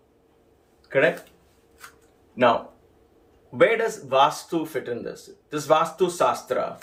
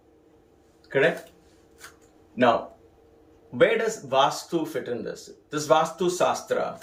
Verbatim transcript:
Correct? Now, where does Vastu fit in this? This Vastu Shastra